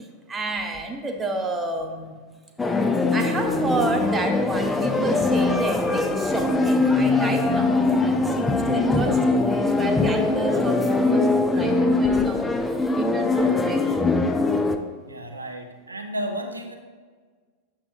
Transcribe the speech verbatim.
And the I have heard that one people say the ending is shocking. I like the audience seems to enjoy stories while characters are focused on life. Which the opinion of right? Yeah, right. And uh, one thing